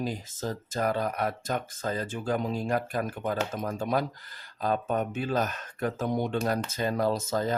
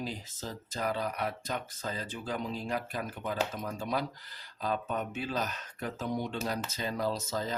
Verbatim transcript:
Nih, secara acak saya juga mengingatkan kepada teman-teman, apabila ketemu dengan channel saya